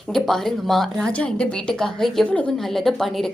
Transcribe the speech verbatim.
இங்க பாருங்கம்மா, ராஜா இந்த வீட்டுக்காக எவ்வளவு நல்லதை பண்ணிருக்கு.